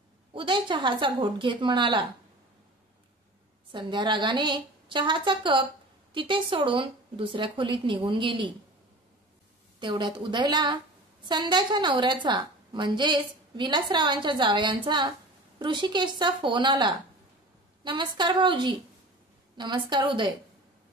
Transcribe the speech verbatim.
उदय चहाचा घोट घेत म्हणाला. संध्या रागाने चहाचा कप तिथे सोडून दुसऱ्या खोलीत निघून गेली. तेवढ्यात उदयला संध्याच्या नवऱ्याचा म्हणजेच विलासरावांच्या जावयांचा ऋषिकेशचा फोन आला. नमस्कार भाऊजी. नमस्कार उदय.